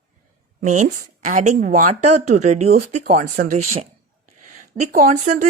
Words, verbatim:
means adding water to reduce the concentration. The concentration